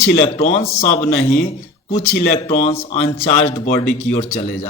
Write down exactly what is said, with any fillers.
कुछ इलेक्ट्रॉन्स, सब नहीं, कुछ इलेक्ट्रॉन्स अनचार्ज्ड बॉडी की ओर चले जाते